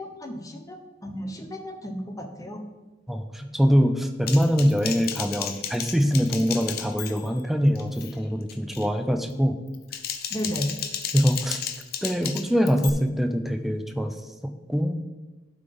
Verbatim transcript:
한 이십 년 아니야 십몇 년 된 것 같아요. 어, 저도 웬만하면 여행을 가면 갈 수 있으면 동물원을 가보려고 하는 편이에요. 저도 동물을 좀 좋아해가지고. 네네. 그래서 그때 호주에 갔었을 때도 되게 좋았었고,